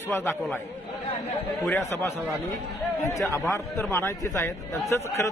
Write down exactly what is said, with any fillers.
विश्वास दाखवला आहे. पुऱ्या सभासदांनी त्यांचे आभार तर मानायचेच आहेत. त्यांचंच खरं